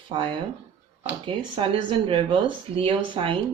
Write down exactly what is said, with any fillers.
fire. Okay, Sun is in reverse, Leo sign.